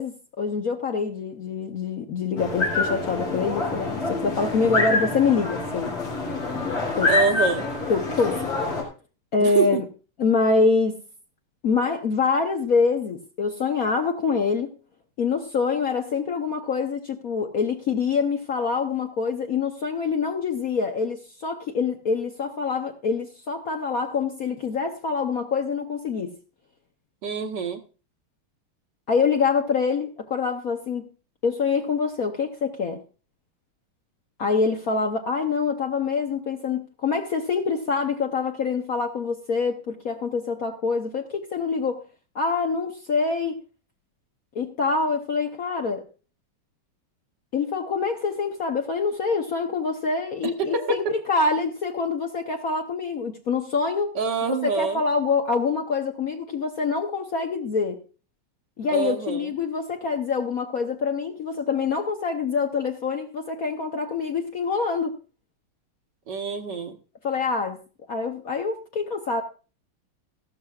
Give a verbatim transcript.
Hoje em dia eu parei de, de, de, de ligar pra ele, fiquei chateada com ele. Se você quiser falar comigo agora, você me liga. Assim. Uhum. É, mas, mas várias vezes eu sonhava com ele e no sonho era sempre alguma coisa, tipo, ele queria me falar alguma coisa e no sonho ele não dizia, ele só, que, ele, ele só falava, ele só tava lá como se ele quisesse falar alguma coisa e não conseguisse. Uhum. Aí eu ligava pra ele, acordava e falava assim, eu sonhei com você, o que que você quer? Aí ele falava, ai não, eu tava mesmo pensando, como é que você sempre sabe que eu tava querendo falar com você porque aconteceu tal coisa? Eu falei, por que que você não ligou? Ah, não sei, e tal. Eu falei, cara, ele falou, como é que você sempre sabe? Eu falei, não sei, eu sonho com você e, e sempre calha de ser quando você quer falar comigo. Tipo, no sonho, você quer Uhum. falar algo- alguma coisa comigo que você não consegue dizer. E aí eu te Uhum. ligo e você quer dizer alguma coisa pra mim que você também não consegue dizer ao telefone que você quer encontrar comigo e fica enrolando. Uhum. Eu falei, ah, aí eu, aí eu fiquei cansada.